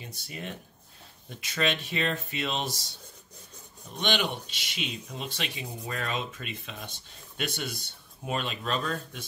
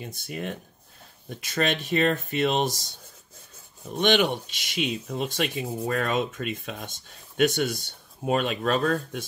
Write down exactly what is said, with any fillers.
You can see it. The tread here feels a little cheap. It looks like it can wear out pretty fast. This is more like rubber. This